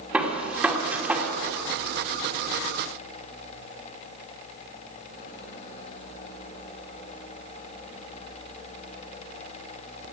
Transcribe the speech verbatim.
(no speech)